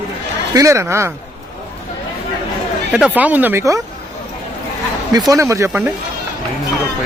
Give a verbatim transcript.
డీలరేనా? అంటే ఫామ్ ఉందా మీకు? మీ ఫోన్ నెంబర్ చెప్పండి.